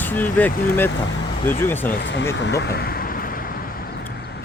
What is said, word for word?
칠백일 미터. 요 중에서는 상당히 좀 높아요.